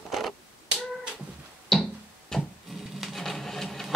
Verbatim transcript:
(no speech)